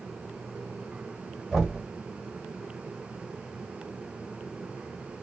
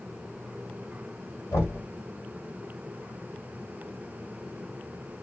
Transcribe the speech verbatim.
(no speech)